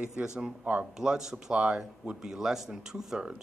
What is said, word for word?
atheism, our blood supply would be less than two-thirds